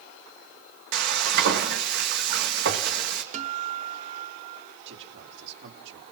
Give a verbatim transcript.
Teach about this, come,